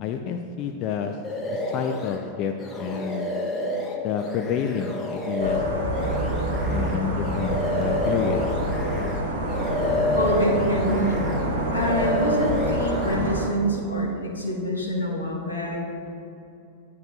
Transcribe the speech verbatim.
Uh, you can see the societal shift and the prevailing ideas uh, in different uh, periods. I wasn't paying attention to art exhibition a while back.